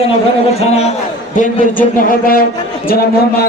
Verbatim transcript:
ঘন ঘোষণা বিএনপির যুগ্ম আহ্বায়ক জনাব মোহাম্মদ